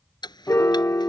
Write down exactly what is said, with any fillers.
(no speech)